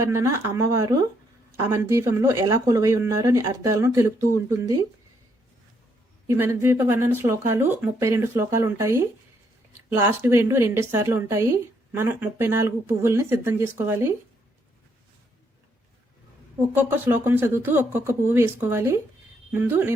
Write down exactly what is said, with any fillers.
వర్ణన అమ్మవారు ఆ మణిద్వీపంలో ఎలా కొలువై ఉన్నారో అని అర్థాలను తెలుపుతూ ఉంటుంది. ఈ మణిద్వీప వర్ణన శ్లోకాలు ముప్పై రెండు శ్లోకాలు ఉంటాయి. లాస్ట్ రెండు రెండు సార్లు ఉంటాయి. మనం ముప్పై నాలుగు పువ్వుల్ని సిద్ధం చేసుకోవాలి. ఒక్కొక్క శ్లోకం చదువుతూ ఒక్కొక్క పువ్వు వేసుకోవాలి. ముందు